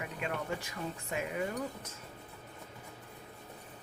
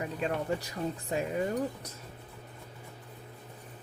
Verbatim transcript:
Try to get all the chunks out.